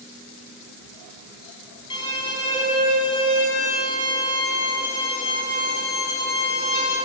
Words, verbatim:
(no speech)